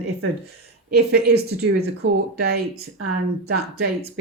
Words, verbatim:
If it, if it is to do with the court date and that date's